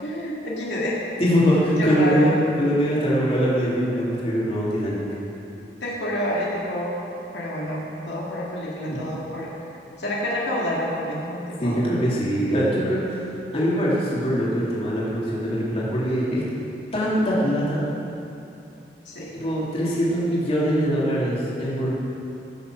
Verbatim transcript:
Gitu deh. Tipo, quello che quello che taruh dalam dua ribu dua puluh nol Titanic. Pero es tipo, pero bueno, todo por la película, todo por... ¿Será que recaudaron también? Sí, yo Tipo, creo que sí. Eh, Yo creo, a mí me parece súper loco el tema de la producción de películas porque es tanta plata, sí. tipo trescientos millones de dólares en por